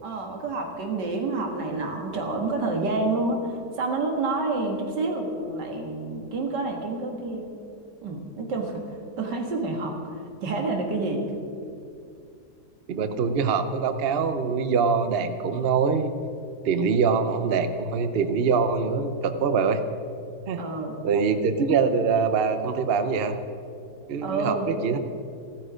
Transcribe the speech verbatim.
Ờ, cứ học kiểm điểm, học này nọ, trời ơi, không có thời gian luôn á. Xong đến lúc nói chút xíu lại kiếm cớ này kiếm cớ kia. Ừ, nói chung tôi thấy suốt ngày học chả ra được cái gì. Thì bên tôi cứ họp với báo cáo lý do, đạt cũng nói tìm lý do, không đạt cũng phải tìm lý do nữa, cực quá bà ơi. Ờ. Thì tính ra là bà công ty bà cũng vậy hả? Cứ, cứ học cái chuyện đó.